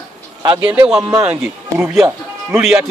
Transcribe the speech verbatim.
agende wa mange kurubya nuli ati